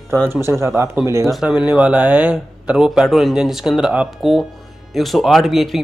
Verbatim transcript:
Transmission के साथ आपको मिलेगा। दूसरा मिलने वाला है टर्बो पेट्रोल इंजन, जिसके अंदर आपको एक सौ आठ बी एच पी